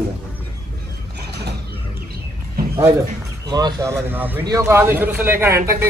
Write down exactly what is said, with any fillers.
आ जाओ। माशाल्लाह जनाब, वीडियो को आगे शुरू से लेकर एंड तक